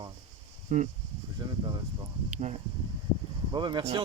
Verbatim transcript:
Mm. Faut jamais perdre espoir. Ouais. Bon bah merci. Ouais.